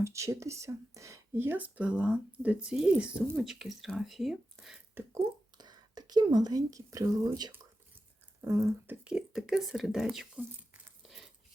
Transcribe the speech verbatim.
Вчитися. Я сплела до цієї сумочки з рафії таку, такий маленький брелочок, таке, таке сердечко.